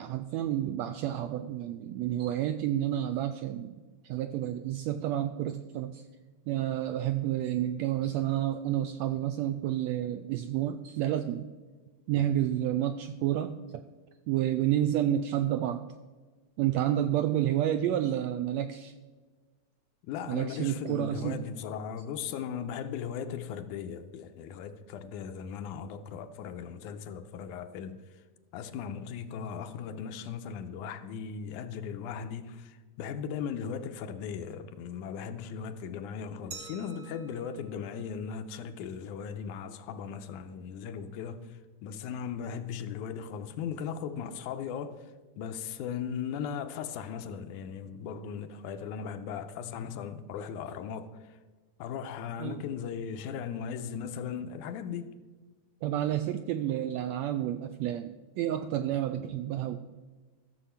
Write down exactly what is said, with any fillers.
حرفيا بعشقها برضه، يعني من هواياتي إن أنا بعشق الحاجات الرياضية، بالذات طبعا كرة القدم. يعني بحب نتجمع مثلا أنا أنا وأصحابي مثلا كل أسبوع، ده لازم نحجز ماتش كورة و- وننزل نتحدى بعض. أنت عندك برضه الهواية دي ولا مالكش؟ لا انا مالكش في ماليش في الكورة الهوايات أصلا؟ دي بصراحه. بص انا بحب الهوايات الفرديه، يعني الهوايات الفرديه زي ان انا اقعد اقرا، اتفرج على مسلسل، اتفرج على فيلم، اسمع موسيقى، اخرج اتمشى مثلا لوحدي، اجري لوحدي. بحب دايما الهوايات الفرديه، ما بحبش الهوايات الجماعيه خالص. في ناس بتحب الهوايات الجماعيه انها تشارك الهوايه دي مع اصحابها مثلا ينزلوا كده، بس انا ما بحبش الهوايه دي خالص. ممكن اخرج مع اصحابي اه، بس ان انا اتفسح مثلا، يعني برضو من الهوايات اللي انا بحبها اتفسح مثلا، اروح الاهرامات، اروح اماكن زي شارع المعز مثلا، الحاجات دي. طب على سيرة ال- الألعاب والأفلام، إيه أكتر لعبة بتحبها